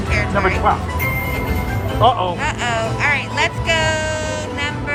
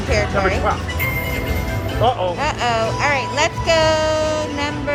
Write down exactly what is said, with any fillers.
Number twelve. Uh-oh. Uh-oh. All right, let's go.